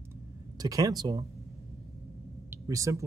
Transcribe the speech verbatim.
To cancel, we simply